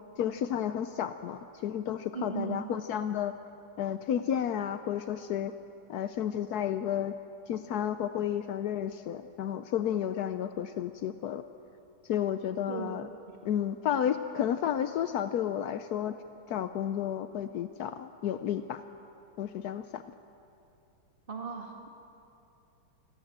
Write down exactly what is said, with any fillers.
这个市场也很小嘛，其实都是靠大家互相的呃推荐啊，或者说是呃甚至在一个聚餐或会议上认识，然后说不定有这样一个合适的机会了。所以我觉得嗯范围可能范围缩小对我来说找工作会比较有利吧，我是这样想的。哦，